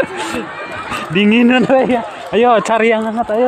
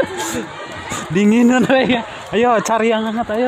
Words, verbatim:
Dinginan ya. Ayo cari yang hangat ayo.